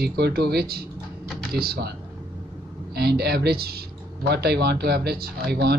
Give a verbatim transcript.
equal to which? This one. And average, what I want to average? I want